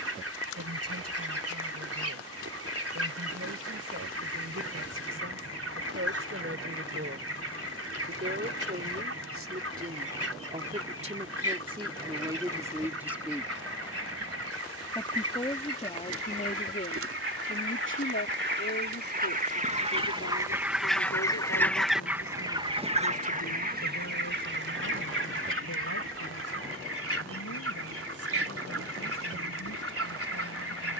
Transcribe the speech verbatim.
seventeen twenty-five review. When completion checks the deeded accessor, approach the notary door. The bearer turned, slipped in, offered the timid curtsy and awaited his leave to speak. But before he died, he made a will, in which he left all his fortune to be divided between his elder brother and his niece. That was to be the valuation of nine acres of the White House, and meanwhile study lessons and Mister Ashton